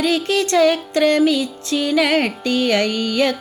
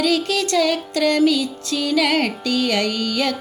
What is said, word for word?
చక్రమిచ్చినట్టి అయ్య